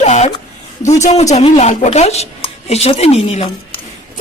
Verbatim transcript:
আর দু চামচ আমি লাল পটাশ এর সাথে নিয়ে নিলাম।